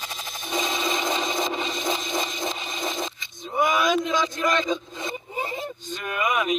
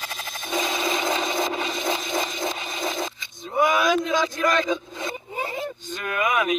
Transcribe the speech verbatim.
Swan, lucky right. Swan,